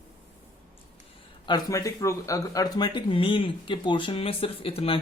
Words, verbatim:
arithmetic arithmetic mean के portion में सिर्फ इतना